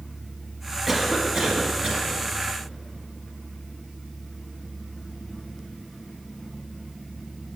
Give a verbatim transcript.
(no speech)